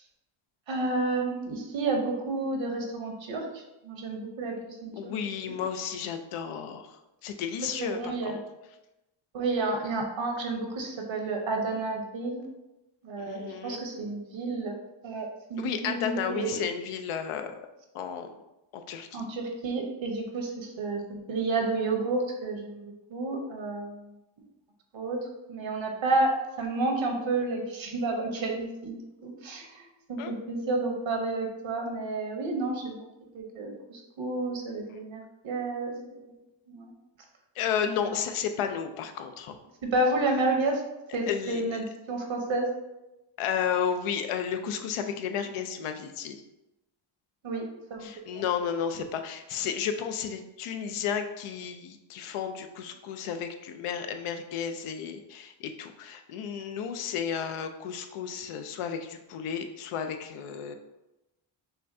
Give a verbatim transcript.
Hem, ici, il y a beaucoup de restaurants turcs. Moi, j'aime beaucoup la cuisine turque Oui, aussi. moi aussi j'adore. C'est délicieux Sinon, par il y a contre. oui, il y a un il y a un que j'aime beaucoup, ça s'appelle Adana Grill. Heu, je pense Mhm. que c'est une ville, heu, c'est une Oui, ville Adana, oui, c'est et une ville euh, en, en en Turquie. Turquie et du coup, c'est ce cette grillade au yogourt que j'aime beaucoup, hem, entre autres. Mais on n'a pas ça me manque un peu la cuisine marocaine ici, du coup. Ça me Hmm. fait plaisir d'en parler avec toi. Mais oui, non, j'ai mangé quelques couscous avec des merguez et ouais. Euh, non, ça c'est pas nous par contre. C'est pas vous la merguez? C'est c'est Euh, une addition française? euh, oui, euh, le couscous avec les merguez, tu m'avais dit. Oui, ça on fait pas. Non, non, non, c'est pas. C'est, je pense que c'est les Tunisiens qui, qui font du couscous avec du mer- merguez et, et tout. Nous, c'est euh, couscous euh, soit avec du poulet, soit avec euh,